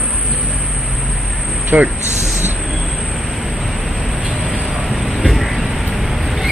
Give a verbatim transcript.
Church.